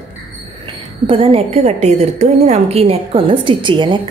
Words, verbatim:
ഇപ്പോൾ ദാ neck cut ചെയ്തെടുത്തു. ഇനി നമുക്ക് ഈ നെക്ക് ഒന്ന് സ്റ്റിച്ച് ചെയ്യാം. നെക്ക്